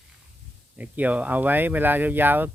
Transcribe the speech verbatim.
เกี่ยวเอาไว้เวลายาวๆ